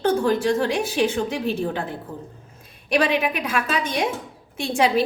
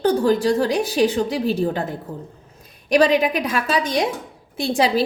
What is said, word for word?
একটু ধৈর্য ধরে শেষ অবধি ভিডিওটা দেখুন। এবার এটাকে ঢাকা দিয়ে তিন চার মিনিট